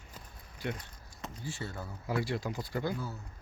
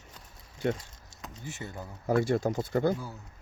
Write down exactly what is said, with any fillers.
Gdzie? Dzisiaj rano. Ale gdzie? Tam pod sklepem? No.